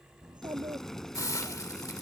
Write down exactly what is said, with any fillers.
Aduh.